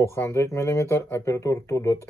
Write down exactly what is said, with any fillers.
four hundred millimeter aperture two point